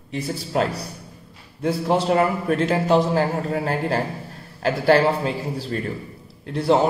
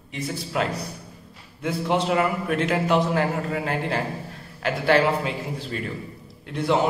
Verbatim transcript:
is its price. This cost around twenty-nine thousand nine hundred ninety-nine at the time of making this video. It is the only